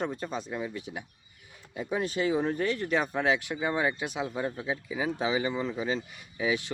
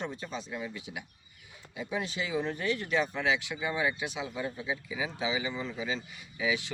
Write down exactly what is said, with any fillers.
সর্বোচ্চ পাঁচ গ্রামের বেশি না। এখন সেই অনুযায়ী যদি আপনারা একশো গ্রাম আর একটা সালফারের প্যাকেট কেনেন তাহলে মনে করেন